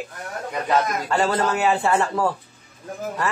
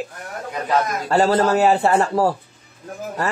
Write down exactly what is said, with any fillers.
Alam mo na mangyayari sa anak mo? Ha?